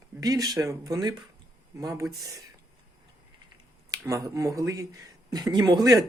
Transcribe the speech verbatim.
більше, вони б, мабуть, могли, не могли,